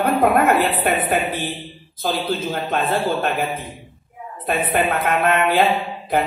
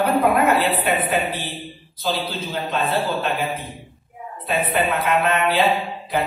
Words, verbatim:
Kan pernah nggak lihat stand-stand di Solid Tunjungan Plaza Gonta-Ganti? Stand-stand makanan ya.